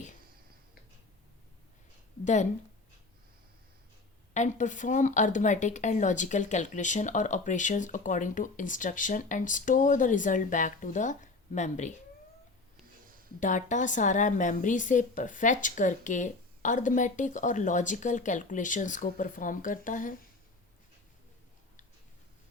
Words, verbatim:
then and perform arithmetic and logical calculation or operations according to instruction and store the result back to the memory. Data सारा memory से fetch करके arithmetic और logical calculations को perform करता है.